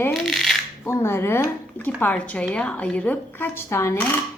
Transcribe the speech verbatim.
Bunları iki parçaya ayırıp kaç tane